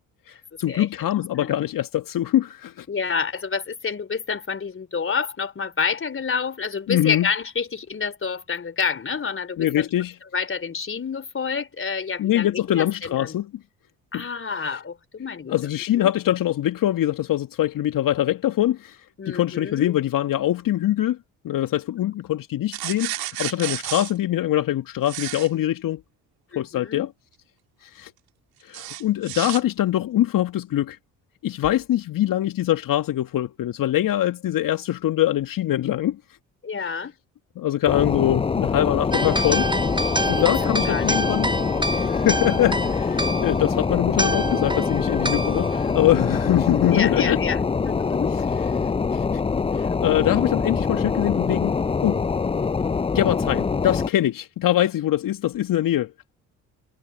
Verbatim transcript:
Das ist Zum ja Glück echt kam es aber gar interessant. nicht erst dazu. Ja, also was ist denn du bist dann von diesem Dorf noch mal weitergelaufen? Also, du bist ja Mhm. gar nicht richtig in das Dorf dann gegangen, ne, sondern du Ne, bist dann richtig. trotzdem weiter den Schienen gefolgt. Äh, ja, wie Ne, lang jetzt auf ging der das denn dann? Landstraße. Ah, och du meine Also, Güte. die Schienen Mhm. hatte ich dann schon aus'm Blickfeld. Wie gesagt, das war so zwei Kilometer weiter weg davon. Die konnte ich noch nicht mehr sehen, Mhm. weil die waren ja auf dem Hügel. Ne, das heißt, von unten konnte ich die nicht sehen. Aber ich hatte ja 'ne Straße neben mir. Habe mir gedacht: „Ja gut, Straße geht ja auch in die Richtung, folgst halt Mhm. der.“ Und, äh, da hatte ich dann doch unverhofftes Glück. Ich weiß nicht, wie lange ich dieser Straße gefolgt bin. Es war länger als diese erste Stunde an den Schienen entlang. Ja. Also, keine Ahnung, so 'n halber Nachmittag schon. Und da Das kam gibt's ich dann gar nicht. irgendwann äh, das hat meine Mutter dann auch gesagt, dass sie mich endlich aber Ja, ja, ja. Äh, da habe ich dann endlich mal 'n Schild gesehen von wegen: „Oh, Germertsheim, das kenne ich. Da weiß ich, wo das ist. Das ist in der Nähe.“